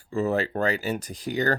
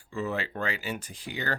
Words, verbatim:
like right into here.